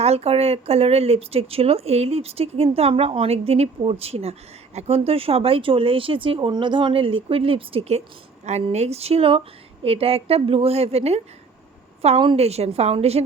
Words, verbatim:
লাল কালারের লিপস্টিক ছিল। এই লিপস্টিক কিন্তু আমরা অনেক দিনই পরছি না, এখন তো সবাই চলে এসেছি অন্য ধরনের লিকুইড লিপস্টিকে। আর নেক্সট ছিল এটা একটা ব্লু হেভেনের ফাউন্ডেশন ফাউন্ডেশন